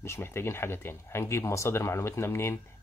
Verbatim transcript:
مش محتاجين حاجه تاني. هنجيب مصادر معلوماتنا منين؟